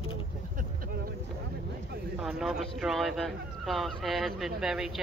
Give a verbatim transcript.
Our novice driver, Class Hare, has been very generous.